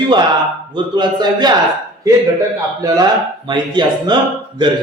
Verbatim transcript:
किंवा वर्तुळाचा व्यास हे घटक आपल्याला माहिती असणं गरजेचं